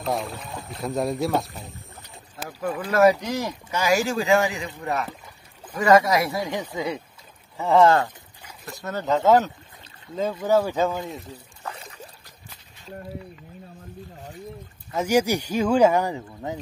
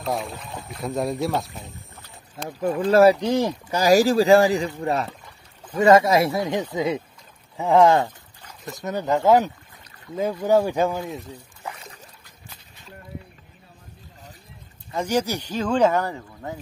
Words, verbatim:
भिखन जाले दे माछ पाएन अब फुल्ला भाती काहेरी बैठा मारी से पूरा पूरा काहे मारी से हां उसमें ढक्कन ले पूरा बैठा मारी से आज ये ही हुई रखा ना देखो ना।